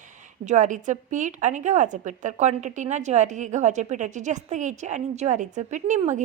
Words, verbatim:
ज्वारीचं पीठ आणि गव्हाचं पीठ, तर क्वांटिटी ना ज्वारी गव्हाच्या पिठाची जास्त घ्यायची आणि ज्वारीचं पीठ निम्म घ्यायचं.